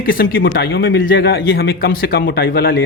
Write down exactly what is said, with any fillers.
किस्म की मोटाइयों में मिल जाएगा। ये हमें कम से कम मोटाई वाला लेना